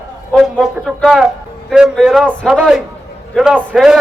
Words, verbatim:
ਉਹ ਮੁੱਕ ਚੁੱਕਾ ਤੇ ਮੇਰਾ ਸਦਾ ਹੀ ਜਿਹੜਾ ਸਿਰ